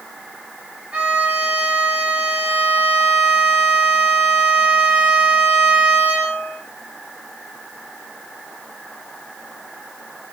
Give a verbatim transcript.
(no speech)